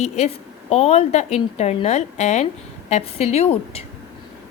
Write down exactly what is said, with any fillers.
is all the internal and absolute.